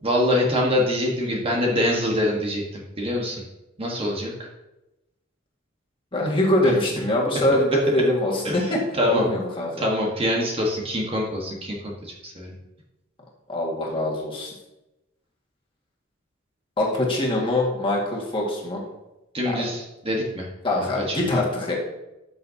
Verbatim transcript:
Vallahi tam da diyecektim ki ben de Denzel derim diyecektim. Biliyor musun? Nasıl olacak? Ben Hugo demiştim ya. Bu sefer de benim elim olsun. Tamam. Olmuyor mu kanka? Tamam. Piyanist olsun. King Kong olsun. King Kong da çok severim. Allah razı olsun. Al Pacino mu? Michael Fox mu? Dümdüz dedik mi? Al Kanka Pacino. git artık ya.